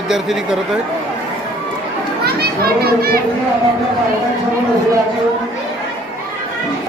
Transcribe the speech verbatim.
विद्यार्थिनी करत आहेत.